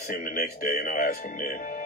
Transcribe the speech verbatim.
See him the next day, and I'll ask him then.